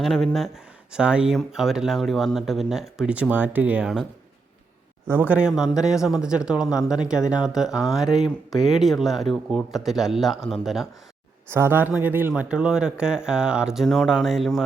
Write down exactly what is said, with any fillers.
അങ്ങനെ പിന്നെ സായിയും അവരെല്ലാം കൂടി വന്നിട്ട് പിന്നെ പിടിച്ചു മാറ്റുകയാണ്. നമുക്കറിയാം നന്ദനയെ സംബന്ധിച്ചിടത്തോളം നന്ദനയ്ക്ക് അതിനകത്ത് ആരെയും പേടിയുള്ള ഒരു കൂട്ടത്തിലല്ല നന്ദന. സാധാരണഗതിയിൽ മറ്റുള്ളവരൊക്കെ അർജുനോടാണേലും